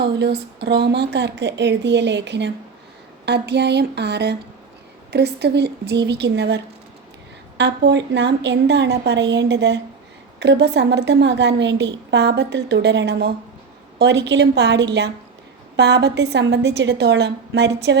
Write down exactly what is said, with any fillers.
പൗലോസ് റോമാക്കാർക്ക് എഴുതിയ ലേഖനം അധ്യായം ആറ്. ക്രിസ്തുവിൽ ജീവിക്കുന്നവർ. അപ്പോൾ നാം എന്താണ് പറയേണ്ടത്? കൃപ സമൃദ്ധമാകാൻ വേണ്ടി പാപത്തിൽ തുടരണമോ? ഒരിക്കലും പാടില്ല. പാപത്തെ സംബന്ധിച്ചിടത്തോളം മരിച്ചവർ